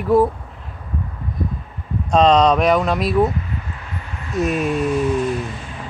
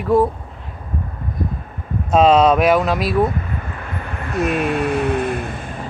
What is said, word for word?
a ver a un amigo y